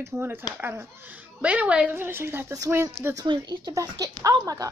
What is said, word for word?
one to top. I don't know. But anyways, I'm gonna show you guys the twins, the twins Easter basket. Oh my god.